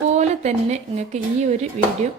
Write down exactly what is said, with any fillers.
അതുപോലെ തന്നെ നിങ്ങൾക്ക് ഈ ഒരു വീഡിയോ